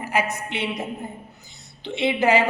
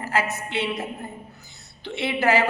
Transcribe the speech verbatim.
Explain करना है। तो ए ड्राइवर